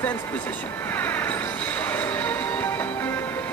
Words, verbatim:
defense position.